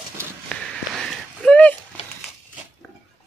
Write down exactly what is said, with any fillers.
Mana ni?